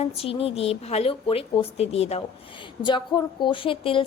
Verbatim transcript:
চিনি দিয়ে ভালো করে কষতে দিয়ে দাও। যখন কষে তেল